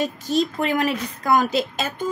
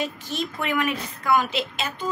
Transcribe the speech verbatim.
কি পরিমাণে ডিসকাউন্টে এত